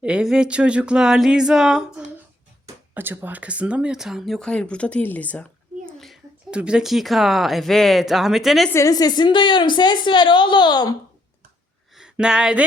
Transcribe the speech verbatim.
Evet çocuklar, Liza. Acaba arkasında mı yatağın? Yok, hayır, burada değil Liza. Dur bir dakika. Evet, Ahmet Enes, senin sesini duyuyorum. Ses ver oğlum. Nerede?